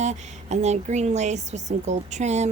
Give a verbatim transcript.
and then green lace with some gold trim.